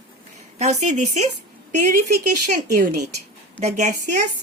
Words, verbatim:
Now see, this is purification unit. The gaseous